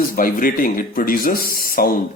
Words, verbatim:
is vibrating, it produces sound.